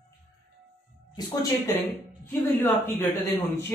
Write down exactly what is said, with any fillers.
इसको चेक करेंगे, ये वैल्यू आपकी ग्रेटर देन होनी चाहिए